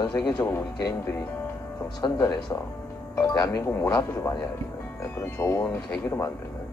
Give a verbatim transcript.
전 세계적으로 우리 개인들이 좀 선전해서 대한민국 문화도 좀 많이 알리는 그런 좋은 계기로 만드는